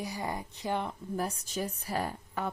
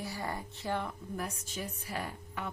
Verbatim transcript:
है, क्या मैसेजेस है आप